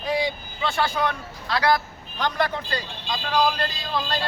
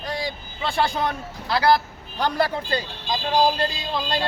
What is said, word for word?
প্রশাসন আঘাত হামলা করছে। আপনারা অলরেডি অনলাইনে